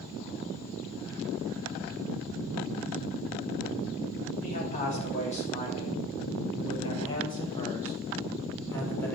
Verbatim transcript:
He had passed away smiling, with their hands in hers, and the